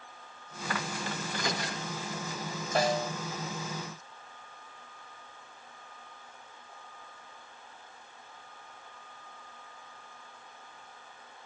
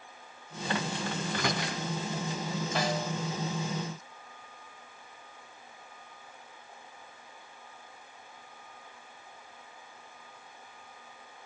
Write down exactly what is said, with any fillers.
(no speech)